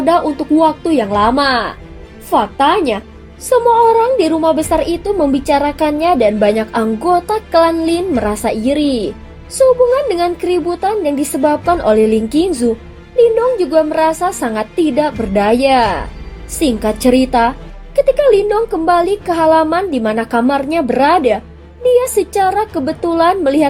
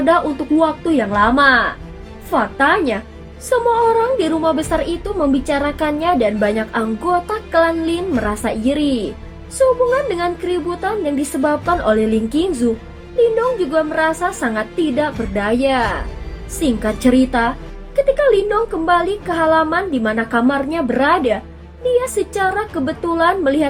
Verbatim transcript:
untuk waktu yang lama. Faktanya, semua orang di rumah besar itu membicarakannya dan banyak anggota klan Lin merasa iri. Sehubungan dengan keributan yang disebabkan oleh Lin Qingzu, Lindong juga merasa sangat tidak berdaya. Singkat cerita, ketika Lindong kembali ke halaman di mana kamarnya berada, dia secara kebetulan melihat